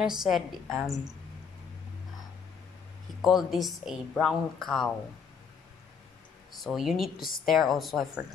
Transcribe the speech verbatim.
said um, he called this a brown cow. So you need to stare also. I forgot.